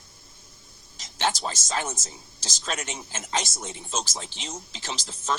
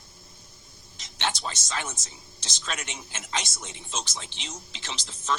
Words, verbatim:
That's why silencing, discrediting, and isolating folks like you becomes the first